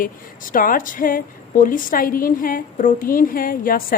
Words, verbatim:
starch है, polystyrene है, protein है या